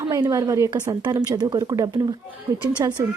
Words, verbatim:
అమ్మైన వారు వారి యొక్క సంతానం చదువు కొరకు డబ్బును వెచ్చించాల్సి ఉంటుంది.